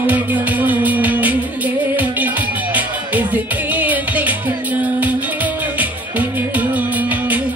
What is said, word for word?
Is it me you're thinking of?